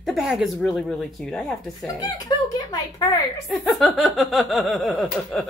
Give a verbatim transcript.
The bag is really, really cute, I have to say. Go get my purse.